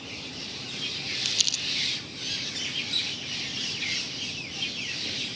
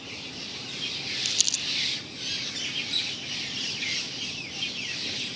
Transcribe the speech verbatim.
(no speech)